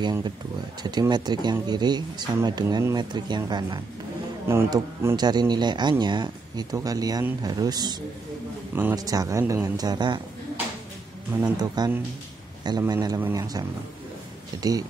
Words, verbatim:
yang kedua. Jadi metrik yang kiri sama dengan metrik yang kanan. Nah, untuk mencari nilai A nya itu kalian harus mengerjakan dengan cara menentukan elemen-elemen yang sama. Jadi